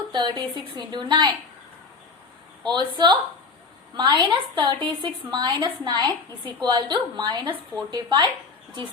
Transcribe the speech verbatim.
thirty-six into nine. Also minus thirty-six minus nine is equal to minus forty-five, which is